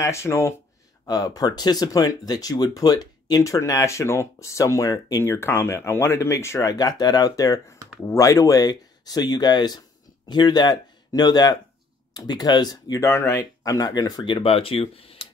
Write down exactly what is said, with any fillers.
international uh, participant that you would put international somewhere in your comment. I wanted to make sure I got that out there right away so you guys hear that, know that, because you're darn right, I'm not going to forget about you.